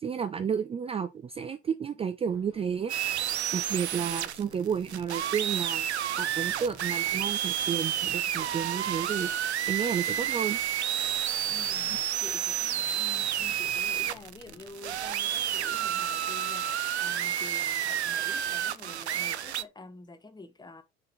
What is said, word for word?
Dĩ nhiên là bạn nữ lúc nào cũng sẽ thích những cái kiểu như thế, đặc biệt là trong cái buổi hẹn hò đầu tiên mà bạn ấn tượng là bạn mang phải tiền, được trả tiền như thế thì mình nghĩ là nó sẽ tốt hơn. Ừm, chị cũng ừm, chị cũng nghĩ là ví dụ như trong các buổi hẹn hò đầu tiên nha, ờ, thì là bạn nữ sẽ thường đề xuất về, ờm, về cái việc, ờ